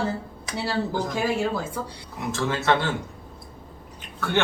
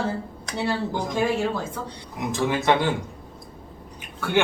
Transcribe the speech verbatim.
내년 뭐 계획 이런 거 있어? 음, 저는 일단은